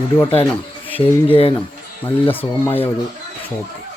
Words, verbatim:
മുടി വെട്ടാനും ഷേവിങ് ചെയ്യാനും നല്ല സുഖമായ ഒരു ഷോപ്പ്.